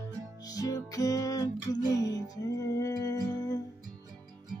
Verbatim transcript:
Still can't believe it.